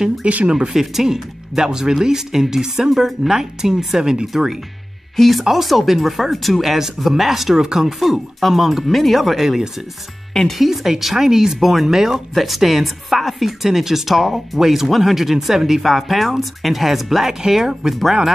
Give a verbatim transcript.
issue number fifteen, that was released in December nineteen seventy-three. He's also been referred to as the Master of Kung Fu, among many other aliases. And he's a Chinese-born male that stands five feet ten inches tall, weighs one hundred seventy-five pounds, and has black hair with brown eyes.